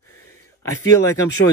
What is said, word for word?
I feel like I'm showing